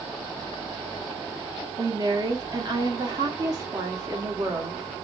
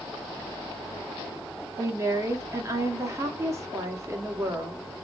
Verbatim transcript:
We married, and I am the happiest wife in the world.